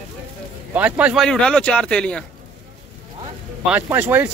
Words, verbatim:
पाँच पाँच वाली उठा लो, चार थैलियाँ, पाँच पाँच वाली